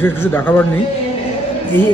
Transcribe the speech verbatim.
কিছু দেখাবার নেই। এই